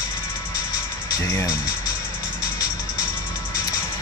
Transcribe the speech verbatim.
Damn.